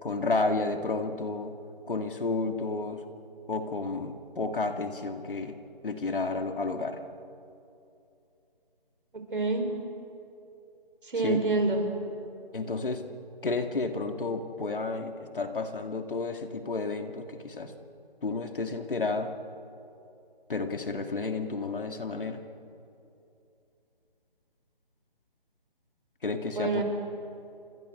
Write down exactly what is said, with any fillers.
con rabia de pronto, con insultos o con poca atención que le quiera dar al, al hogar. Ok, sí, ¿Sí? entiendo. Entonces, ¿crees que de pronto pueda estar pasando todo ese tipo de eventos que quizás tú no estés enterado, pero que se reflejen en tu mamá de esa manera? ¿Crees que sea por... Bueno,